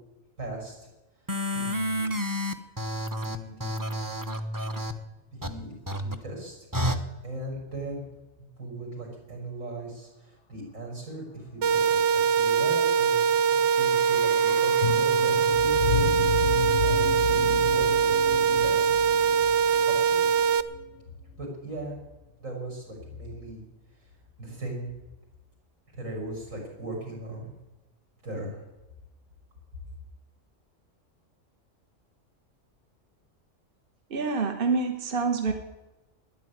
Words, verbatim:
past. The test, and then we would like analyze the answer. If you like, but yeah, that was like mainly the thing that I was like working on there. Yeah, I mean, it sounds very